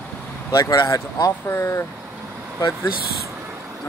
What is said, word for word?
like what I had to offer, but this